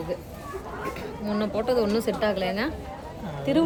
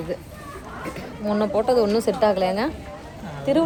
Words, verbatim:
முன்ன போட்டது ஒன்றும் செட் ஆகலையாங்க. திரு